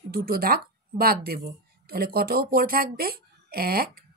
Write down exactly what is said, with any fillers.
দুটো দাগ বাদ দেব। তাহলে কত পড়ে থাকবে? এক